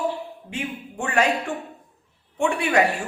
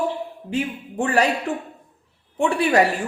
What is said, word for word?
we would like to put the value